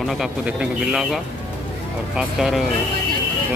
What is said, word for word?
रौनक आपको देखने को मिल रहा होगा और ख़ासकर